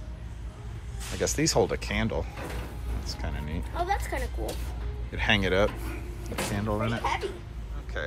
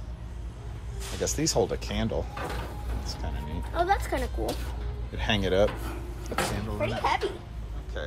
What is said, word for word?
I guess these hold a candle. That's kind of neat. Oh, that's kind of cool. You could hang it up, the candle in it. Heavy. Okay.